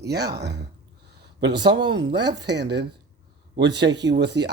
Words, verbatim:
Yeah. But someone left-handed would shake you with the